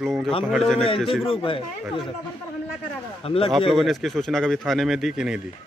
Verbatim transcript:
लोगों के ऊपर हर जगह ग्रुप है हमला आप लोगों ने इसकी सूचना कभी थाने में दी कि नहीं दी?